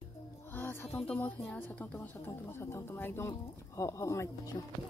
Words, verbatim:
아, 사탕 또 먹으냐? 사탕 또 먹, 사탕 또 먹, 사탕 또 먹. একদম হক লাগছে।